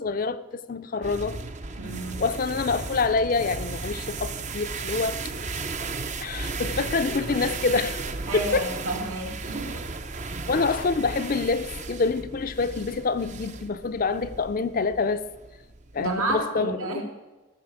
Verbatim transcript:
صغيره كنت لسه متخرجه واصلا انا مقفول عليا يعني ماليش صحاب كتير اللي هو كنت فاكره ان كل الناس كده وانا اصلا بحب اللبس. يفضل انت كل شويه تلبسي طقم جديد، المفروض يبقى عندك طقمين ثلاثه بس. ده فانا كنت معاك بستغرب.